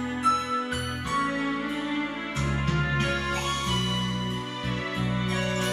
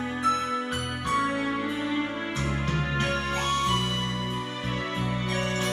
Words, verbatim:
(no speech)